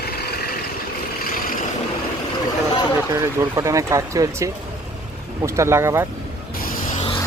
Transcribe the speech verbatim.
দেখতে পাচ্ছেন এটা জোর কটনের কাজ চলছে পোস্টার লাগাবার।